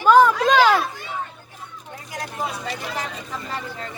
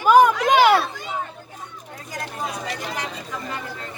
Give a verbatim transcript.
Mom, look!